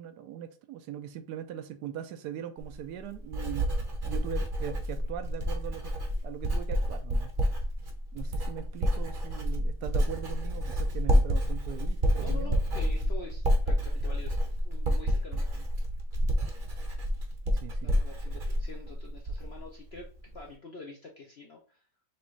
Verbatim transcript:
una- un extremo, sino que simplemente las circunstancias se dieron como se dieron y yo tuve que, que actuar de acuerdo a lo que, a lo que tuve que actuar, ¿no? No sé si me explico, si estás de acuerdo conmigo, quizás tienes otro punto de vista. No, no, no, eh, esto es prácticamente válido, muy cercano. Sí, sí. La relación de, siendo nuestros hermanos, y creo que a mi punto de vista que sí, ¿no?